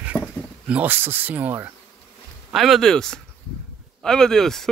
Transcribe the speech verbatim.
Nossa senhora. Ai meu Deus. Ai meu Deus.